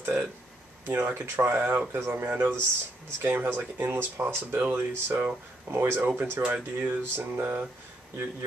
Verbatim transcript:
that, you know, I could try out, because I mean I know this this game has like endless possibilities, so I'm always open to ideas, and uh, you